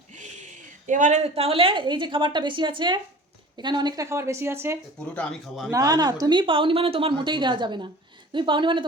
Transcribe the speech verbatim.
এবারে তাহলে এই যে খাবারটা বেশি আছে, এখানে অনেকটা খাবার বেশি আছে, পুরোটা আমি খাবো। না না তুমি পাওনি মানে তোমার মোটেই দেওয়া যাবে না, তুমি পাওনি মানে